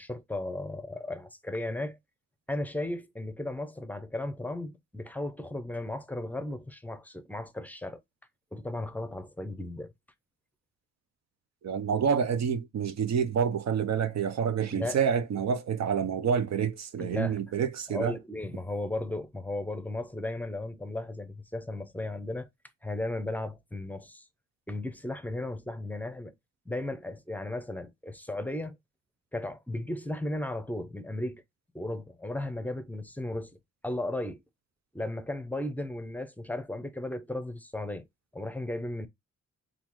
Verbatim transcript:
الشرطة العسكرية هناك. أنا شايف إن كده مصر بعد كلام ترامب بتحاول تخرج من المعسكر الغربي وتخش معسكر معسكر الشرق، وده طبعا خبط على إسرائيل جدا. يعني الموضوع ده قديم مش جديد برضه، خلي بالك هي خرجت من لا ساعة ما وافقت على موضوع البريكس، لأن لا البريكس هقول ده لك ليه. ما هو برضو ما هو برضو مصر دايما، لو انت ملاحظ يعني في السياسه المصريه عندنا احنا دايما بنلعب في النص، بنجيب سلاح من هنا وسلاح من هنا. يعني دايما أس- يعني مثلا السعوديه كانت ع- بتجيب سلاح من هنا على طول من امريكا واوروبا، عمرها ما جابت من الصين وروسيا. الله قريب لما كان بايدن والناس مش عارف وامريكا بدات ترازي في السعوديه، قاموا رايحين جايبين من